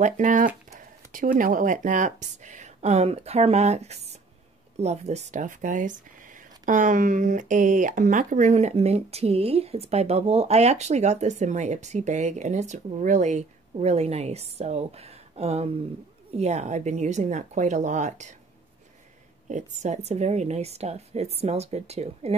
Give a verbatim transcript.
wet nap, two no wet naps. Um, Carmex, love this stuff, guys. Um, a macaroon mint tea. It's by Bubble. I actually got this in my Ipsy bag, and it's really, really nice. So, um, yeah, I've been using that quite a lot. It's uh, it's a very nice stuff. It smells good too. And